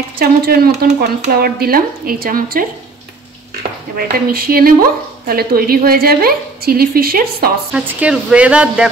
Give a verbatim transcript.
এক চামচের মতন কর্নফ্লাওয়ার দিলাম এই চামচের। এবার এটা মিশিয়ে নেব, তাহলে তৈরি হয়ে যাবে চিলি ফিশের সস। আজকের ওয়েদার